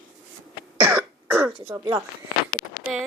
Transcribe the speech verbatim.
죄송합니다. 그때